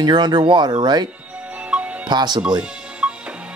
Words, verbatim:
You're underwater, right? Possibly.